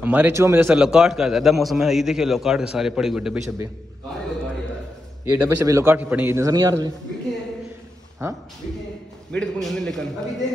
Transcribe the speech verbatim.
हमारे चूहों में जैसा लोकाट का ज्यादा मौसम है, ये देखिए लोकाट के सारे पड़े हुए डब्बे शब्बे, ये डब्बे शब्बे लोकाट की पड़े नजर नहीं आ रहे। हाँ मीठे तो लेकिन